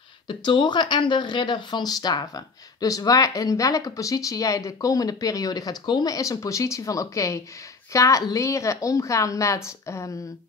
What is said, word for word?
de toren en de ridder van staven. Dus waar, in welke positie jij de komende periode gaat komen, is een positie van oké, okay, ga leren omgaan met um,